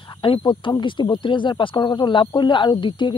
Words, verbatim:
আমি প্ৰথম কিস্তি বত্ৰিশ হাজাৰ পাঁচশ টকাটো লাভ কৰিলোঁ আৰু দ্বিতীয়